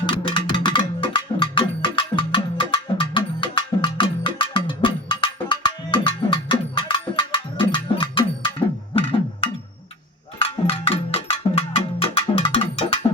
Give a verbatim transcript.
(no speech)